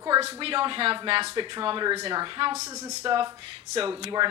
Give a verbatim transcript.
Of course, we don't have mass spectrometers in our houses and stuff, so you are